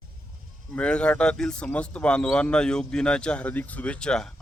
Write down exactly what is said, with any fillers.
मेळघाटातील समस्त बांधवांना योग दिनाच्या हार्दिक शुभेच्छा।